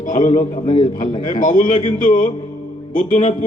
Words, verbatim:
ভালো লোক, আপনাকে ভালো লাগে। বাবুলদা কিন্তু বৈদ্যনাথ